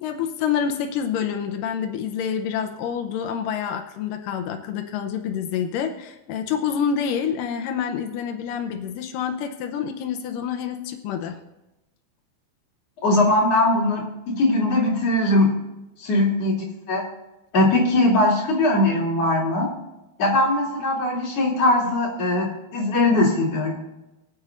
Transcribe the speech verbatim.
Ya, bu sanırım sekiz bölümdü. Ben de bir izleyeli biraz oldu ama bayağı aklımda kaldı. Akılda kalıcı bir diziydi. Eee, çok uzun değil, eee, hemen izlenebilen bir dizi. Şu an tek sezon, ikinci sezonu henüz çıkmadı. O zaman ben bunu iki günde bitiririm sürükleyiciyse. E, peki başka bir önerim var mı? Ya ben mesela böyle şey tarzı e, dizileri de seviyorum.